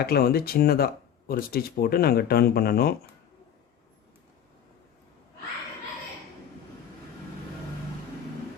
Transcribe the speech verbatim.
பேக்கில் வந்து சின்னதாக ஒரு ஸ்டிச் போட்டு நாங்கள் டர்ன் பண்ணணும்.